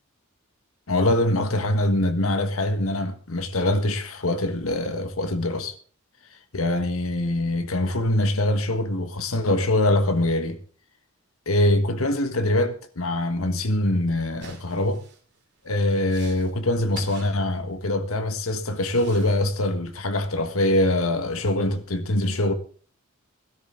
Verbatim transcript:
والله ده من اكتر حاجه أنا ندمان عليها في حياتي، ان انا ما اشتغلتش في وقت ال- في وقت الدراسه. يعني كان المفروض اني اشتغل شغل، وخاصه لو شغل له علاقه بمجالي. إيه، كنت بنزل تدريبات مع مهندسين آه، كهرباء. آه، وكنت بنزل مصانع وكده وبتاع. بس يا اسطى كشغل بقى، يا اسطى حاجه احترافيه، شغل انت بت- بتنزل شغل.